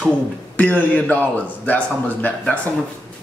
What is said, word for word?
two billion dollars. That's how much. That's how much